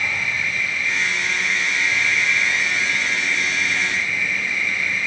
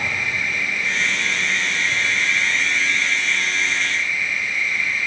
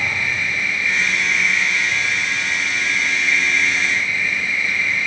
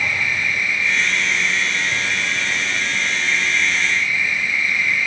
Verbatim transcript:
(no speech)